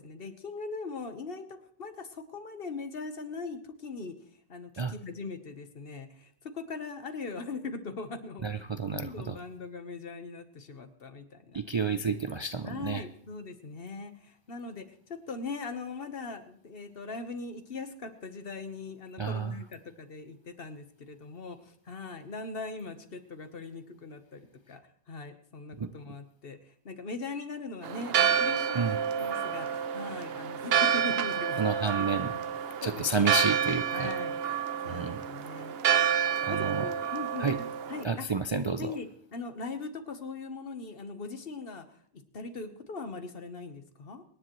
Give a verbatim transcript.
で、キングヌーも意外とまだそこまでメジャーじゃない時にあの聞きあ、始めてですね、そこからあれよあれよとあのなるほど、なるほど。バンドがメジャーになってしまったみたいな。勢いづいてましたもんはい、ね。そうですね。なので、ちょっとね、あのまだ、えーと、ライブに行きやすかった時代にあのコロナあ禍とかで行ってたんですけれども、はい、だんだん今チケットが取りにくくなったりとか、はい、そんなこともあって、なんかメジャーになるのはね、嬉しいあ、うん。ですが、はい、その反面、ちょっと寂しいというか、はい、そうですね。あの、はい。はい、あ、すいません、どうぞ。ぜひあのライブとかそういうものにあのご自身が行ったりということはあまりされないんですか？